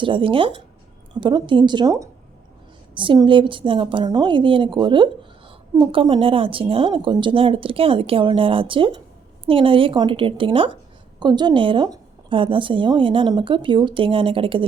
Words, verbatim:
வச்சிடாதீங்க, அப்புறம் தீஞ்சிரும். சிம்லேயே வச்சு தாங்க பண்ணணும். இது எனக்கு ஒரு முக்கால் மணி நேரம் ஆச்சுங்க. நான் கொஞ்சம் தான் எடுத்திருக்கேன், அதுக்கே அவ்வளோ நேரம் ஆச்சு. நீங்கள் நிறைய குவான்டிட்டி எடுத்திங்கன்னா கொஞ்சம் நேரம் அதுதான் செய்யும். ஏன்னா நமக்கு பியூர் தேங்காய் எண்ணெய் கிடைக்கிறது